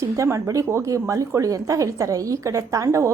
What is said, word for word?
ಚಿಂತೆ ಮಾಡಬೇಡಿ, ಹೋಗಿ ಮಲ್ಕೊಳ್ಳಿ ಅಂತ ಹೇಳ್ತಾರೆ. ಈ ಕಡೆ ತಾಂಡವ